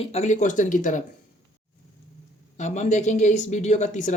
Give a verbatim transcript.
अगले क्वेश्चन की तरफ। अब हम देखेंगे इस वीडियो का तीसरा